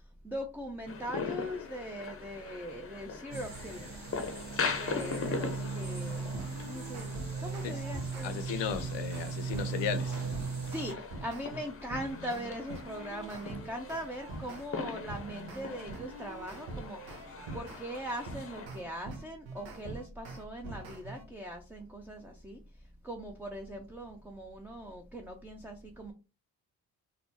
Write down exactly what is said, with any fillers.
documentarios de, de, de serial killer. De, de los que, ¿cómo se dice? Asesinos, eh, asesinos seriales. Sí, a mí me encanta ver esos programas, me encanta ver cómo la mente de ellos trabaja, como por qué hacen lo que hacen o qué les pasó en la vida que hacen cosas así, como por ejemplo, como uno que no piensa así, como